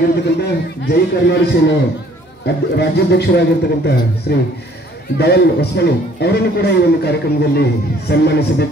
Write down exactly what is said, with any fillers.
ಜೈ ಕರ್ನಾಟಕ ಸೇನೆ ರಾಜ್ಯಾಧ್ಯಕ್ಷರಾಗಿರ್ತಕ್ಕಂಥ ಶ್ರೀ ದಯಾಲ್ ಹೊಸಮನಿ ಅವರನ್ನು ಕೂಡ ಈ ಒಂದು ಕಾರ್ಯಕ್ರಮದಲ್ಲಿ ಸನ್ಮಾನಿಸಬೇಕು.